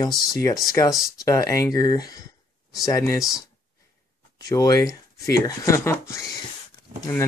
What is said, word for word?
So you got disgust, uh, anger, sadness, joy, fear. And then